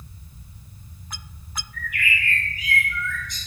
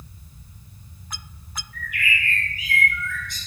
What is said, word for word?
(no speech)